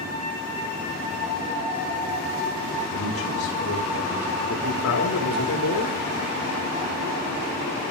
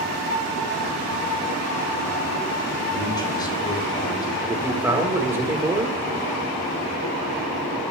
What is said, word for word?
Did he found what he was looking for?